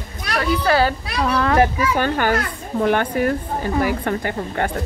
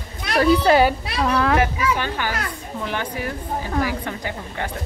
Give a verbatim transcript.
So he said uh-huh. that this one has molasses and like some type of grass.